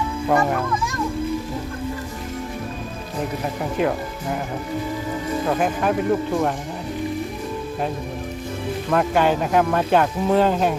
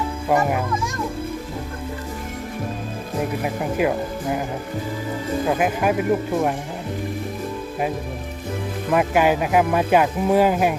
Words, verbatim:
ความงามนี่คือนักท่องเที่ยวนะครับก็คล้ายๆเป็นลูกทัวร์นะฮะใช่มาไกลนะครับมาจากเมืองแห่ง